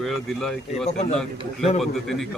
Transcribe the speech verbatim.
वेळ दिलाय किंवा त्यांना कुठल्या पद्धतीने